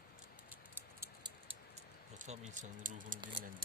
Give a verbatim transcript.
O tam insanın ruhunu dinlendiren